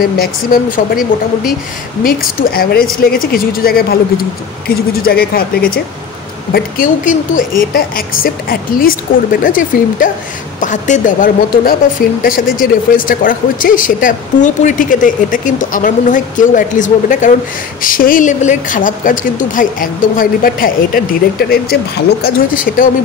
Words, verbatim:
Maximum সবারই মোটামুটি mix two average লেগেছে, কিছু কিছু জায়গায় ভালো, কিছু কিছু কিছু জায়গায় খারাপ লেগেছে। বাট কেউ কিন্তু এটা অ্যাকসেপ্ট অ্যাটলিস্ট করবে না যে ফিল্মটা পাতে দেওয়ার মতো না, বা ফিল্মটার সাথে যে রেফারেন্সটা করা হচ্ছে সেটা পুরোপুরি ঠিক আছে, এটা কিন্তু আমার মনে হয় কেউ অ্যাটলিস্ট বলবে না, কারণ সেই লেভেলের খারাপ কাজ কিন্তু ভাই একদম হয়নি। বাট হ্যাঁ, এটা ডিরেক্টরের যে ভালো কাজ হয়েছে সেটাও আমি